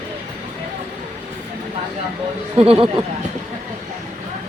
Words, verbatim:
Bangga bonus.